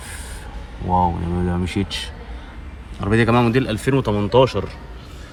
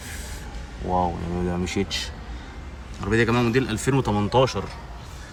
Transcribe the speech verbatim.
واو يا ما مشيتش. العربيه دي يا جماعه موديل ألفين وتمنتاشر،